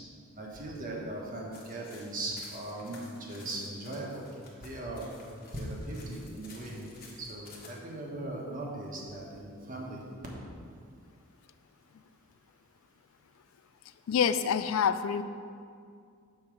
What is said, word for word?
I feel that uh, family gatherings aren't just enjoyable, they are therapeutic in a way. So, have you ever noticed that in your family? Yes, I have.